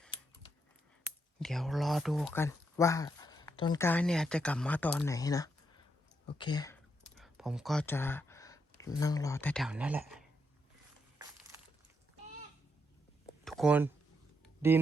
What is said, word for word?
เดี๋ยวรอดูกันว่าต้นกล้าเนี่ยจะกลับมาตอนไหนนะโอเคผมก็จะนั่งรอแถวๆนั่นแหละทุกคน